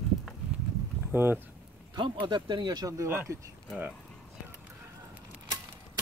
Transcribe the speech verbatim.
Evet. Tam adapterin yaşandığı vakit. Evet.